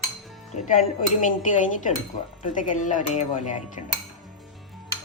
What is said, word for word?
ഒരു മിനിറ്റ് കഴിഞ്ഞിട്ട് എടുക്കുക. അപ്പോഴത്തേക്ക് എല്ലാം ഒരേപോലെ ആയിട്ടുണ്ട്.